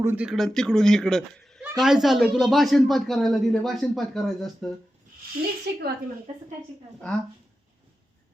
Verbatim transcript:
तिकडून तिकडं तिकडून इकडं काय चाललंय? तुला भाषण पाठ करायला दिले, भाषण पाठ करायचं असतं. नीट शिकवा की मला. कसं काय शिकायचं? हा